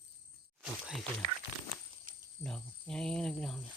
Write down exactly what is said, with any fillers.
ตัวไข่พี่น้องดอกใหญ่เลยพี่น้องเนี่ย